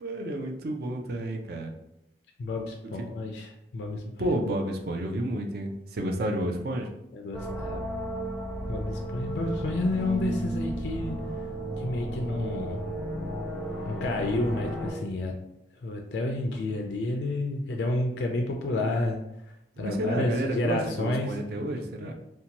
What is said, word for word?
Mano, é muito bom também, cara. Bob Porque, Esponja. Bob pô, Esponja. Bob Esponja eu vi muito, hein? Você gostava de Bob Esponja? Eu gostava. Bob Esponja. Bob Esponja é um desses aí que, que meio que não, não caiu, né? Tipo assim, a- até hoje em dia ali, ele, ele é um que é bem popular para Mas será? A várias galera gosta de Bob Esponja gerações. até hoje, será?